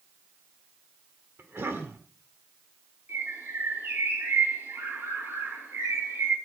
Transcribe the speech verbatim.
(no speech)